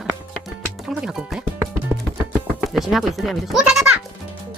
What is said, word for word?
청소기 갖고 올까요? 열심히 하고 있으세요, 미주 씨? 오, 찾았다!